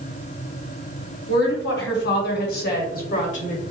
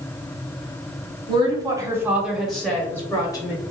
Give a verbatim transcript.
Word of what her father had said was brought to me.